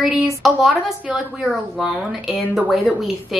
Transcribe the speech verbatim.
A lot of us feel like we are alone in the way that we think